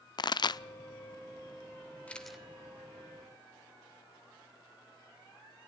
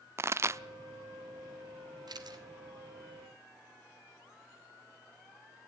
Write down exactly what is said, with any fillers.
(no speech)